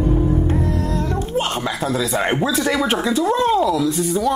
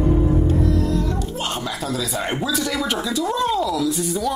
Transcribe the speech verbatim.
And welcome back to Andres Arai, where today we're talking to Rome. This is season one.